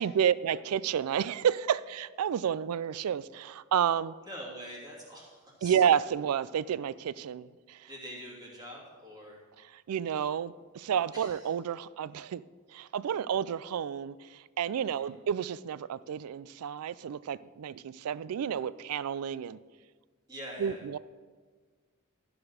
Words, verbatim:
He did my kitchen. I I was on one of her shows. Um No way, that's Yes, it awesome. was. They did my kitchen. Did they do a good job? Or You know, so I bought an older h I b I bought an older home, and, you know, Mhm. it was just never updated inside, so it looked like nineteen seventy, you know, with paneling and Yeah, yeah.